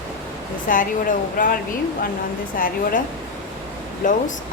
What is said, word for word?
இந்த சாரியோட overall view and வந்து சாரியோட ப்ளவுஸ்